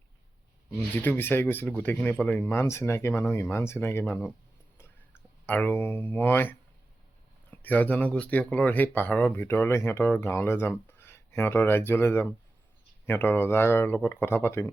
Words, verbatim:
যিটো বিচাৰি গৈছিলোঁ গোটেইখিনি পালোঁ। ইমান চিনাকি মানুহ ইমান চিনাকি মানুহ আৰু মই তিৱা জনগোষ্ঠীসকলৰ সেই পাহাৰৰ ভিতৰলৈ সিহঁতৰ গাঁৱলৈ যাম, সিহঁতৰ ৰাজ্যলৈ যাম, সিহঁতৰ ৰজাৰ লগত কথা পাতিম।